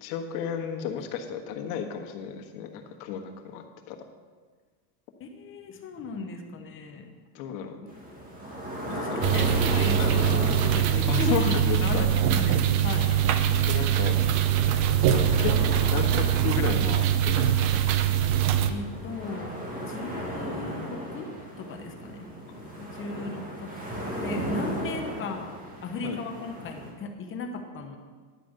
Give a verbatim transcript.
いちおく円じゃもしかしたら足りないかもしれないですね。なんかくまなく回ってたら。えー、そうなんですかね。どうだろう。あ、それ結構いいな。あ、そうなんですか。はい。なんか、何着ぐらいの。